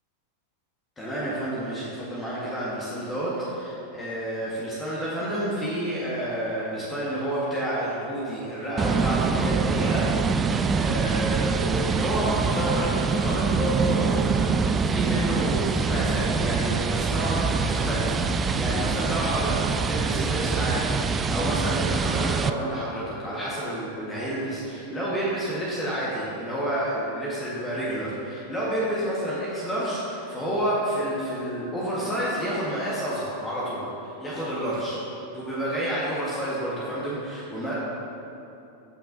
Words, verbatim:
تمام يا فندم ماشي، اتفضل معانا كده عند الستاند دوت. آه، في الستاند ده يا فندم في آه، الستايل اللي هو بتاع الكودي، الرقبه بتاعته اللي هي ضيقه، آه، واللي هو برضه زي ما حضرتك اتفضلت اللي هو في منه مقاسات يعني، بس طبعا مختلفه. يعني مثلا لو حضرتك بتلبس اللبس العادي، او مثلا حضرتك او والد حضرتك على حسب اللي هيلبس، لو بيلبس في اللبس العادي اللي هو اللبس اللي بيبقى ريجولار، لو بيلبس مثلا اكس لارج، فهو في ال في الاوفر سايز ياخد مقاس اصغر على طول، ياخد اللارج، وبيبقى جاي عليه اوفر سايز برضه يا فندم. والم-